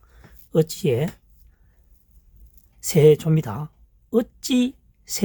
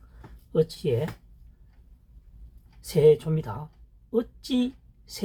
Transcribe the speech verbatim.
어찌에 새 조입니다. 어찌